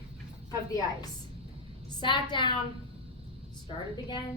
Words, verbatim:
of the ice. Sat down, started again.